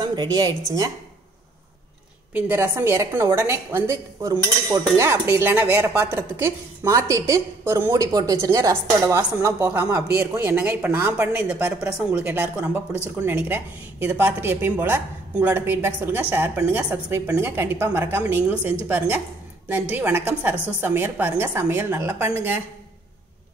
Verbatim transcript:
Ready ஆயிடுச்சுங்க. இப்போ இந்த ரசம் இறக்குன உடனே வந்து ஒரு மூடி போட்டுருங்க. அப்படி இல்லைன்னா வேறு பாத்திரத்துக்கு மாற்றிட்டு ஒரு மூடி போட்டு வச்சுருங்க. ரசத்தோட வாசம்லாம் போகாமல் அப்படியே இருக்கும். என்னங்க இப்போ நான் பண்ண இந்த பருப்பு ரசம் உங்களுக்கு எல்லாருக்கும் ரொம்ப பிடிச்சிருக்குன்னு நினைக்கிறேன். இதை பார்த்துட்டு எப்பயும் போல் உங்களோட ஃபீட்பேக் சொல்லுங்கள், ஷேர் பண்ணுங்கள், சப்ஸ்கிரைப் பண்ணுங்கள். கண்டிப்பாக மறக்காமல் நீங்களும் செஞ்சு பாருங்கள். நன்றி, வணக்கம். சரசு சமையல் பாருங்கள், சமையல் நல்லா பண்ணுங்கள்.